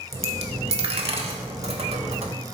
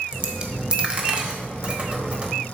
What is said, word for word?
(no speech)